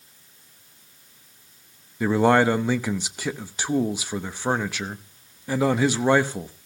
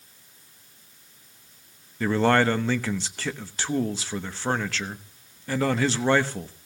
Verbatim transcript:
They relied on Lincoln's kit of tools for their furniture, and on his rifle